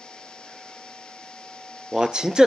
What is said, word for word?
와 진짜